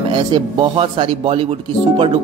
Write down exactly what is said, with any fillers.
ऐसे बहुत सारी बॉलीवुड की सुपर